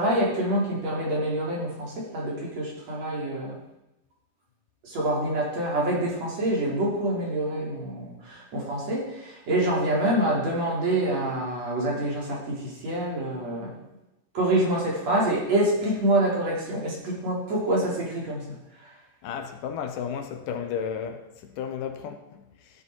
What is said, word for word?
travail actuellement qui me permet d'améliorer mon français. Enfin, depuis que je travaille euh, sur ordinateur avec des Français, j'ai beaucoup amélioré mon, mon français. Et j'en viens même à demander à, aux intelligences artificielles euh, corrige-moi cette phrase et explique-moi la correction, explique-moi pourquoi ça s'écrit comme ça. Ah, c'est pas mal, ça au moins ça te permet de, ça te permet d'apprendre.